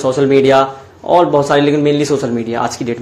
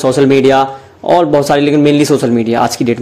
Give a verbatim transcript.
social media और बहुत सारी, लेकिन मेनली सोशल मीडिया आज की डेट